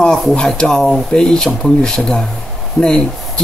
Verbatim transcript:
họ cũng hãy cho cái ý trong phong như sự gà này